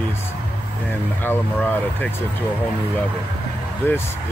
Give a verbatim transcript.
in Islamorada takes it to a whole new level. This